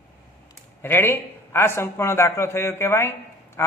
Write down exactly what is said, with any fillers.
Ready? આ સંપૂર્ણ દાખલો થયો કહેવાય।